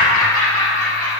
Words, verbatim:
(no speech)